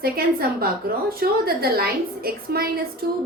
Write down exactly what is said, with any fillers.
Second sum பார்க்கிறோம். Show that the lines x minus two